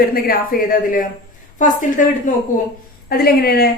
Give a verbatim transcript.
വരുന്ന ഗ്രാഫ് ഏതാ അതില്? ഫസ്റ്റിലത്തെ എടുത്ത് നോക്കൂ. അതിലെങ്ങനെയാണ്